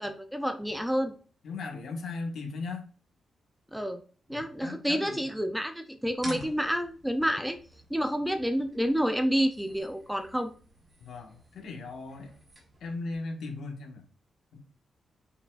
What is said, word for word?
Cần một cái vợt nhẹ hơn. Lúc nào để em sai em tìm cho nhá. Ừ nhá, tí nữa chị gửi mã cho chị, thấy có mấy cái mã khuyến mại đấy, nhưng mà không biết đến đến hồi em đi thì liệu còn không. Vâng, thế để em lên em tìm luôn xem nào.